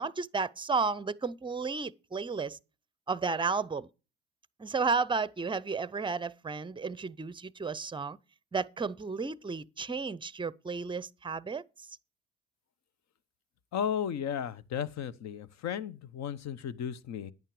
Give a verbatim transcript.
not just that song, the complete playlist of that album. So, how about you? Have you ever had a friend introduce you to a song that completely changed your playlist habits? Oh, yeah, definitely. A friend once introduced me